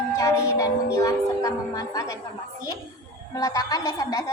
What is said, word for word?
mencari dan memilah serta memanfaatkan informasi, meletakkan dasar-dasar